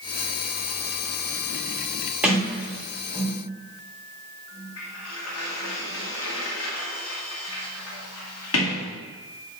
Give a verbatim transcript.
(no speech)